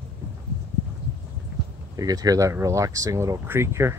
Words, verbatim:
You could hear that relaxing little creek here.